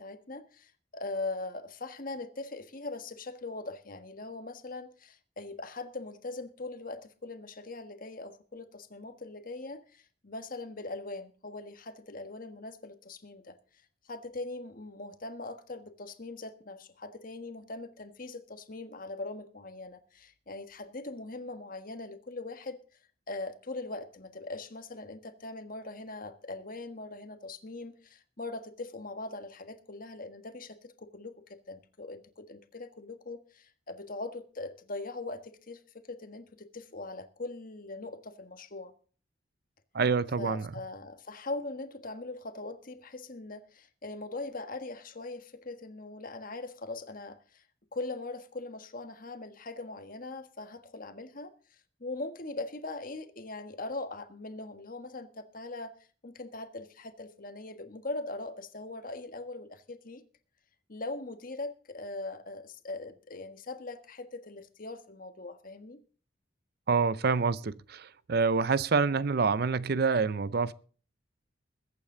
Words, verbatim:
بتاعتنا، آآ فإحنا نتّفق فيها بس بشكل واضح، يعني اللي هو مثلًا يبقى حد ملتزم طول الوقت في كل المشاريع اللي جاية أو في كل التصميمات اللي جاية مثلًا بالألوان، هو اللي يحدد الألوان المناسبة للتصميم ده، حد تاني م مهتم أكتر بالتصميم ذات نفسه، حد تاني مهتم بتنفيذ التصميم على برامج معيّنة، يعني تحددوا مهمة معيّنة لكل واحد آآ طول الوقت، ما تبقاش مثلًا أنت بتعمل مرّة هنا ألوان، مرّة هنا تصميم، مرّة تتفقوا مع بعض على الحاجات كلّها، لإن ده بيشتتكم كلّكم جدًا، أنتم ك أنتم ك أنتم كده كلّكم بتقعدوا ت تضيّعوا وقت كتير في فكرة إن أنتم تتفقوا على كل نقطة في المشروع. أيوه ف ف طبعًا. فحاولوا إن أنتم تعملوا الخطوات دي بحيث إن يعني الموضوع يبقى أريح شوية في فكرة إنه لأ أنا عارف خلاص أنا كل مرّة في كل مشروع أنا هاعمل حاجة معيّنة، فهادخل أعملها، وممكن يبقى في بقى إيه، يعني آراء ع منّهم، اللي هو مثلًا طَب تعالَ ممكن تعدّل في الحتّة الفلانية، بمجرّد آراء، بس هو الرأي الأول والأخير ليك لو مديرك آآ س آآ يعني ساب لك حتّة الاختيار في الموضوع، فاهمني؟ آه، فاهم قصدِك. آآ وحاسس فعلًا إن إحنا لو عملنا كده الموضوع